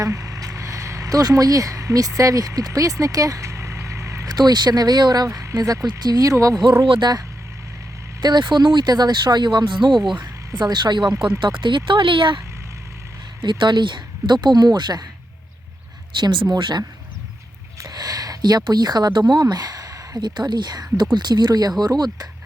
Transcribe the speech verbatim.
Тож, мої місцеві підписники, хто ще не виорав, не закультивірував города, телефонуйте, залишаю вам знову, залишаю вам контакти Віталія. Віталій допоможе, чим зможе. Я поїхала до мами, Віталій докультивірує город.